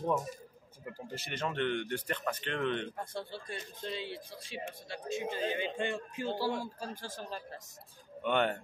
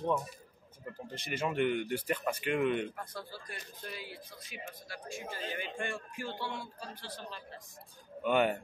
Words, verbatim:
droit. Hein. On peut pas empêcher les gens de, de se taire parce que... Parce que le soleil est sorti, parce que d'habitude, il n'y avait plus autant de monde comme ça sur la place. Ouais.